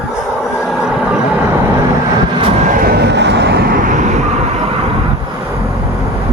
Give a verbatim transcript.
(no speech)